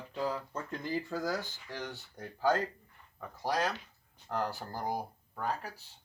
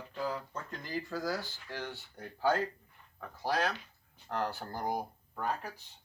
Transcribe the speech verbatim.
But, uh, what you need for this is a pipe, a clamp, uh, some little brackets,